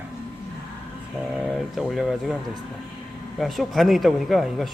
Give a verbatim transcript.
살짝 올려가지고 앉아있습니다. 쇽 반응이 있다 보니까 이거